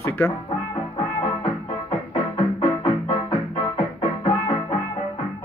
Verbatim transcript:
música